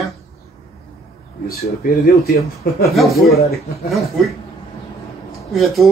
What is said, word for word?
E o senhor perdeu o tempo. Não fui, não fui. Eu já tô